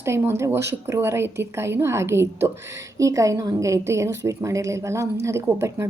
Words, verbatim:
Time ಅಂದರೆ ಓ ಶುಕ್ರವಾರ ಎತ್ತಿದ ಕಾಯಿನೂ ಹಾಗೆ ಇತ್ತು. ಈ ಕಾಯಿನೂ ಹಾಗೆ ಇತ್ತು, ಏನೂ ಸ್ವೀಟ್ ಮಾಡಿರಲಿಲ್ವಲ್ಲ, ಅದಕ್ಕೆ ಒಬ್ಬಟ್ಟು ಮಾಡಿ